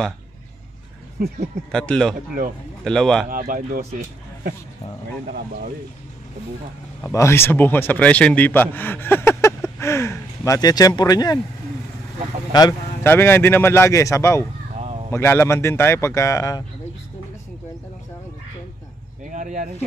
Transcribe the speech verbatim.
Tatlo. Tatlo. Dalawa. Nakaba yung dose. Uh, Ngayon nakabawi. Sa bunga. Nakabawi sa bunga. Sa presyo hindi pa. Matiya-tsempo rin yan. Sabi, sabi nga hindi naman lagi. Sabaw. Maglalaman din tayo pagka... May gusto nila, fifty lang sa akin. eighty. May nga rin yan.